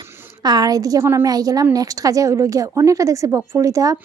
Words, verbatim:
আর এদিকে এখন আমি আই গেলাম নেক্সট কাজে, ওইলো গিয়া অনেকটা দেখছি বকফুলিতা